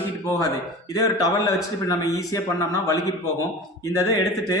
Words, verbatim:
வலிக்கிட்டு போகாது. இதே ஒரு டவலில் வச்சுட்டு இப்போ நம்ம ஈஸியாக பண்ணோம்னா வலிக்கிட்டு போகும். இந்த இதை எடுத்துட்டு